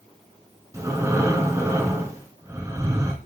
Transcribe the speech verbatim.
(no speech)